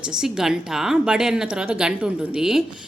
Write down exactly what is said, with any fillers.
వచ్చేసి గంట. బడే అన్న తర్వాత గంట ఉంటుంది.